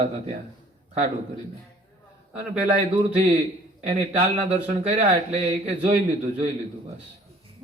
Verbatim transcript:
હતા ત્યાં ખાડો કરીને, અને પેલા એ દૂરથી એની ટાલના દર્શન કર્યા એટલે એ કે જોઈ લીધું જોઈ લીધું બસ.